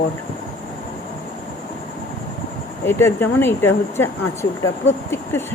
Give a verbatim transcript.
এইটার যেমন এইটা হচ্ছে আঁচলটা, প্রত্যেকটা